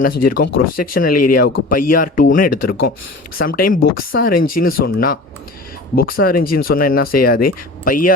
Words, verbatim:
என்ன செஞ்சுருக்கோம், cross sectional ஏரியாவுக்கு பை ஆர் டூன்னு எடுத்திருக்கோம். சம்டைம் பொக்ஸாக இருந்துச்சின்னு சொன்னால் பொக்ஸாக இருந்துச்சின்னு சொன்னால் என்ன செய்யாது, பை